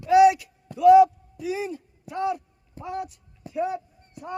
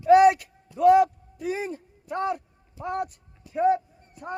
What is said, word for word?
एक, दो, तीन, चार, पाँच, छः,